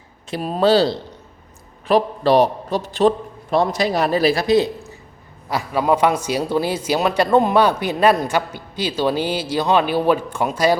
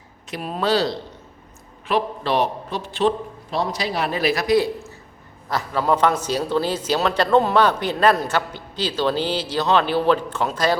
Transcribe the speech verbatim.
คิมเมอร์ครบดอกครบชุดพร้อมใช้งานได้เลยครับพี่อ่ะเรามาฟังเสียงตัวนี้เสียงมันจะนุ่มมากพี่แน่นครับพี่ตัวนี้ยี่ห้อนิววอร์ดของไทย